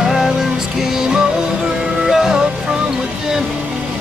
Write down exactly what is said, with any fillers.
Silence came over up from within.